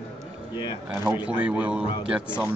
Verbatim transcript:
Yeah. And hopefully we'll get some